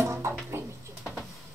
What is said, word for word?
(no speech)